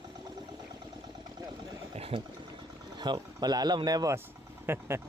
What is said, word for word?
Malalam na, boss.